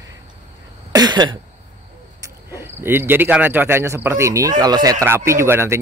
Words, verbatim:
Jadi karena cuacanya seperti ini, kalau saya terapi juga nantinya